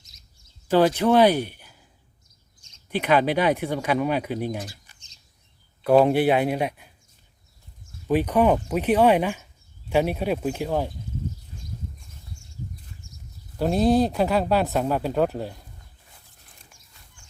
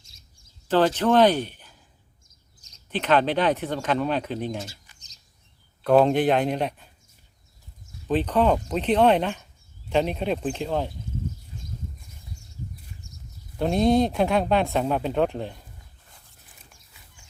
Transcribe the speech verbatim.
ตัวช่วยที่ขาดไม่ได้ที่สำคัญมากๆคือนี่ไงกองใหญ่ๆนี่แหละปุ๋ยคอกปุ๋ยขี้อ้อยนะแถวนี้เขาเรียกปุ๋ยขี้อ้อยตรงนี้ข้างๆบ้านสั่งมาเป็นรถเลย